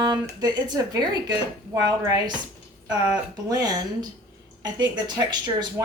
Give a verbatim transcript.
Um, the, it's a very good wild rice uh, blend. I think the texture is